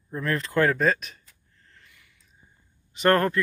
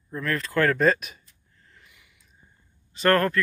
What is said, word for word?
removed quite a bit. So I hope you